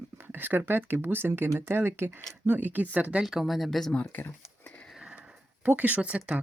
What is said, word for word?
шкарпетки, бусинки, метелики, ну і кіт сарделька у мене без маркера. Поки що це так.